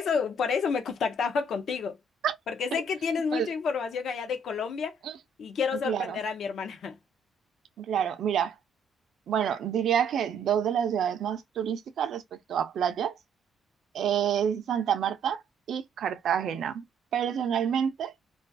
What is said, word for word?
Eso, por eso me contactaba contigo, porque sé que tienes mucha Pues, información allá de Colombia y quiero sorprender claro, a mi hermana. claro, mira, bueno, diría que dos de las ciudades más turísticas respecto a playas es Santa Marta y Cartagena. Personalmente,